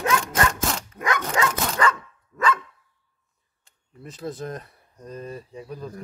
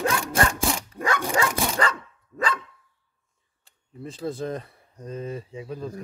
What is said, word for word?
I myślę, że jak będą